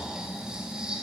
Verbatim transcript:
(no speech)